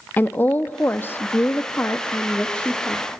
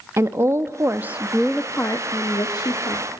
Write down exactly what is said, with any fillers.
An old horse blew the cart on which she sat.